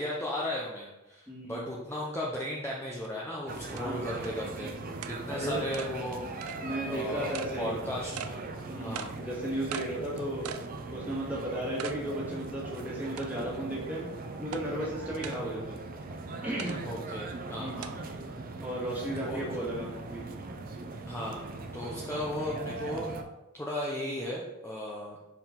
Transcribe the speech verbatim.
तो आ रहा है उन्हें, बट उतना उनका ब्रेन डैमेज हो रहा है ना वो स्क्रॉल करते करते। कितने सारे वो मैं देख रहा था पॉडकास्ट, जैसे न्यूज़ देख रहा था तो उसमें मतलब बता रहे थे कि जो बच्चे मतलब छोटे से मतलब ज़्यादा फोन देखते हैं उनका नर्वस सिस्टम ही खराब हो जाता है। ओके हाँ, और रोशनी जाती है वो लगा। हाँ तो उसका वो अपने को थोड़ा यही है